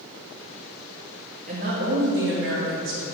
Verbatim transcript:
And not only the Americans